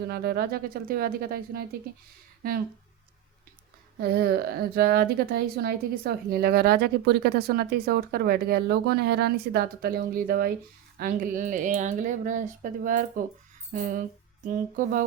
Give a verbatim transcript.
राजा के चलते हुए आदि कथा ही सुनाई थी कि आदि कथा ही सुनाई थी कि सब हिलने लगा। राजा की पूरी कथा सुनाते ही सब उठकर बैठ गया। लोगों ने हैरानी से दांतों तले उंगली दबाई। अगले बृहस्पतिवार को को